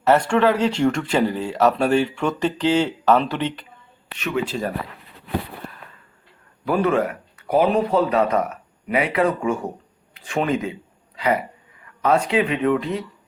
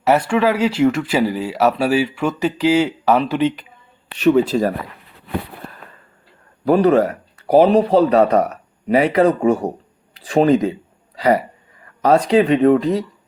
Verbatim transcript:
Astro target YouTube চ্যানেলে আপনাদের প্রত্যেককে আন্তরিক শুভেচ্ছা জানাই। বন্ধুরা, কর্মফল দাতা ন্যায়কারক গ্রহ শনিদেব, হ্যাঁ, আজকের ভিডিওটি